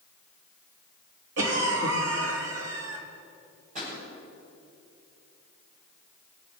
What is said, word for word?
(no speech)